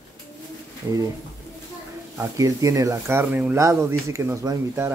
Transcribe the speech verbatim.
Mire, aquí él tiene la carne a un lado, dice que nos va a invitar a